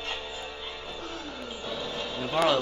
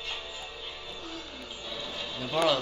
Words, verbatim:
你放了。